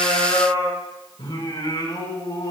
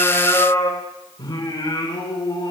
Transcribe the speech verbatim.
(no speech)